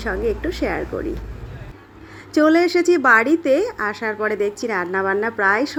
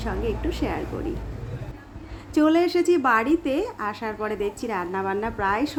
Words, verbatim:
সঙ্গে একটু শেয়ার করি। চলে এসেছি বাড়িতে, আসার পরে দেখছি রান্না বান্না প্রায়